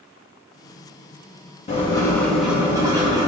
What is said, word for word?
(no speech)